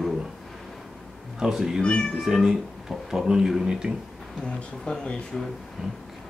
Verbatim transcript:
How's the urine? Is there any problem urinating? No, so far no issue. Hmm?